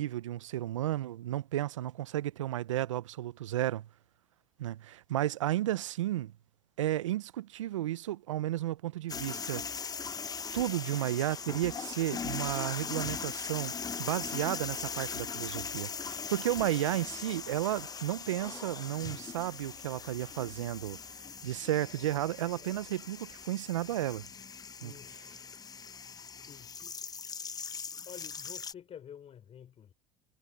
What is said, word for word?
nível de um ser humano, não pensa, não consegue ter uma ideia do absoluto zero, né? Mas ainda assim, é indiscutível isso, ao menos no meu ponto de vista. Tudo de uma I A teria que ser uma regulamentação baseada nessa parte da filosofia. Porque uma I A em si, ela não pensa, não sabe o que ela estaria fazendo de certo, de errado, ela apenas replica o que foi ensinado a ela. Olha, você quer ver um exemplo